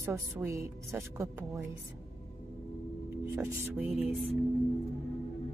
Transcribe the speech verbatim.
So sweet. Such good boys. Such sweeties.